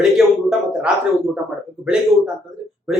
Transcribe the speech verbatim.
ಬೆಳಿಗ್ಗೆ ಒಂದು ಊಟ ಮತ್ತೆ ರಾತ್ರಿ ಒಂದು ಊಟ ಮಾಡಬೇಕು. ಬೆಳಿಗ್ಗೆ ಊಟ ಅಂತಂದ್ರೆ